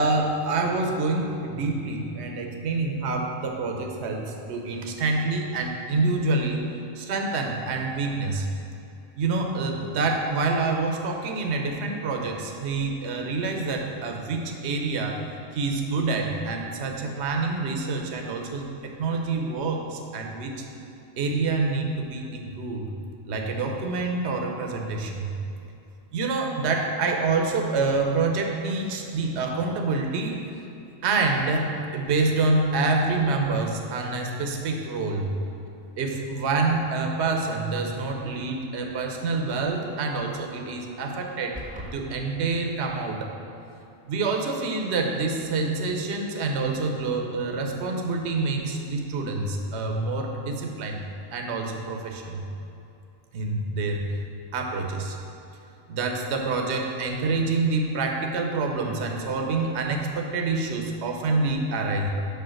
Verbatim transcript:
Uh, I was going deeply and explaining how the project helps to instantly and individually strengthen and weakness. You know uh, that while I was talking in a different projects, he uh, realized that uh, which area he is good at, and such a planning, research, and also technology works, and which area need to be improved, like a document or a presentation. You know that I also uh, project teach the accountability and based on every members and a specific role. If one uh, person does not lead a personal wealth and also it is affected to entire come out. We also feel that these sensations and also glo- uh, responsibility makes the students uh, more disciplined and also professional in their approaches. That's the project encouraging the practical problems and solving unexpected issues often arise.